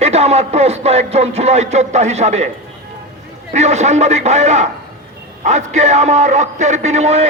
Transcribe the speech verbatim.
এটা আমার প্রশ্ন একজন জুলাই যোদ্ধা হিসাবে। প্রিয় সাংবাদিক ভাইয়েরা, আজকে আমার রক্তের বিনিময়ে